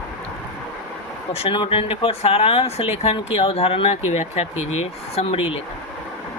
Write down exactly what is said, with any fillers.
Question number twenty four, सारांश लेखन की अवधारणा की व्याख्या कीजिए। समरी लेखन,